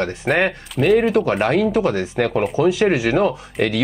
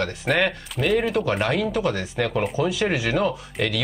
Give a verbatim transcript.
ですね、メールとか ライン とかでですね、このコンシェルジュの利